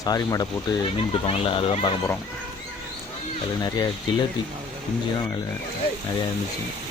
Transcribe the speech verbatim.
Sorry மாடை போட்டு மீன் பிடிப்பாங்கள்ல அதை தான் பார்க்க போகிறோம். அதில் நிறையா ஜிலேபி குஞ்சு தான் நிறையா இருந்துச்சு.